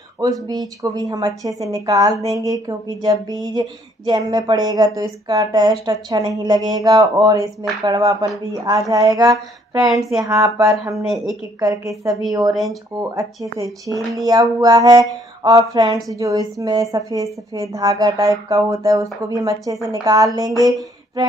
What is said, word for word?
उस बीज को भी हम अच्छे से निकाल देंगे, क्योंकि जब बीज जैम में पड़ेगा तो इसका टेस्ट अच्छा नहीं लगेगा और इसमें कड़वापन भी आ जाएगा। फ्रेंड्स, यहाँ पर हमने एक एक करके सभी ऑरेंज को अच्छे से छील लिया हुआ है। और फ्रेंड्स, जो इसमें सफ़ेद सफ़ेद धागा टाइप का होता है उसको भी हम अच्छे से निकाल लेंगे।